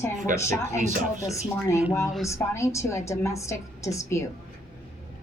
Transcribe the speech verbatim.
were shot and killed this morning while responding to a domestic dispute.